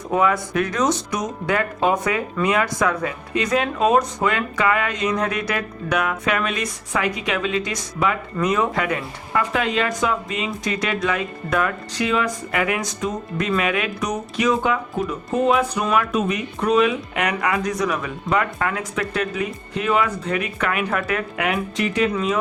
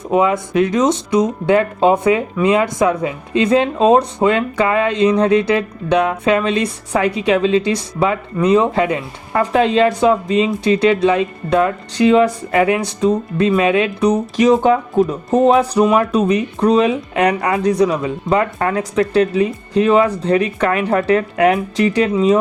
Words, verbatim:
was reduced to that of a mere servant. Even worse when Kaya inherited the family's psychic abilities, but Mio hadn't. After years of being treated like dirt, she was arranged to be married to Kyoka Kudo, who was rumored to be cruel and unreasonable. But unexpectedly, he was very kind-hearted and treated Mio